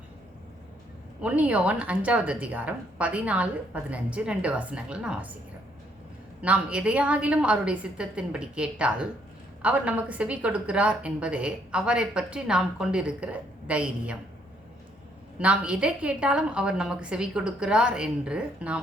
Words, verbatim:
ஒன்று யோவான் அஞ்சாவது அதிகாரம் பதினாலு பதினஞ்சு ரெண்டு வசனங்களை நான் வாசிக்கிறேன். நாம் எதையாகிலும் அவருடைய சித்தத்தின்படி கேட்டால் அவர் நமக்கு செவி கொடுக்கிறார் என்பதே அவரை பற்றி நாம் கொண்டிருக்கிற தைரியம். நாம் எதை கேட்டாலும் அவர் நமக்கு செவி கொடுக்கிறார் என்று நாம்